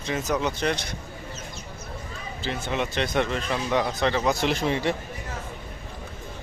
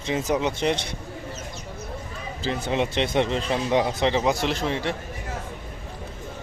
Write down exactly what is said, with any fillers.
Train চালাচ্ছে train চালাচ্ছে survey সন্ধ্যা ছয়টা পাঁচচল্লিশ মিনিটে।